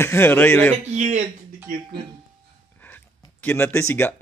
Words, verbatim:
Roy, Roy. Kieu kieu kieu. Kieu teh siga